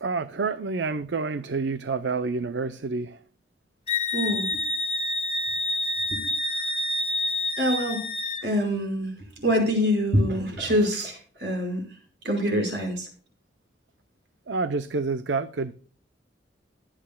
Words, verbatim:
Uh, currently, I'm going to Utah Valley University. Mm. Oh, well, um, why do you choose um, computer science? Uh, just because it's got good